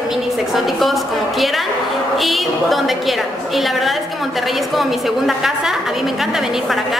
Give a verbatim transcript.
Minis exóticos como quieran y donde quieran. Y la verdad es que Monterrey es como mi segunda casa. A mí me encanta venir para acá.